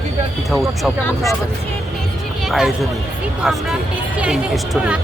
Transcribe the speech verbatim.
পিঠা উৎসব অনুষ্ঠানে আয়োজনে আজকে এই স্টোরে